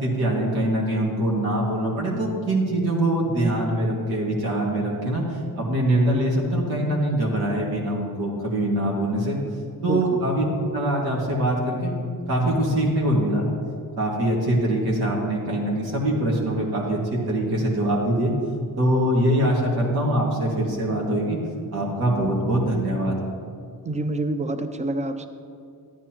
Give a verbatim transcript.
स्थिति आ जाए, कहीं न कहीं उनको ना बोलना पड़े, तो किन चीज़ों को ध्यान में रख के, विचार में रख के ना अपने निर्णय ले सकते हैं और कहीं न कहीं घबराएँ भी ना उनको कभी भी ना बोलने से। तो बिल्कुल। काफ़ी अच्छा लगा आज आपसे बात करके, काफ़ी कुछ सीखने को भी मिला। काफ़ी अच्छे तरीके से आपने कहीं न कहीं सभी प्रश्नों के काफ़ी अच्छी तरीके से जवाब भी दिए। तो यही आशा करता हूँ आपसे फिर से बात होएगी। आपका बहुत-बहुत धन्यवाद। जी, मुझे भी बहुत अच्छा लगा आपसे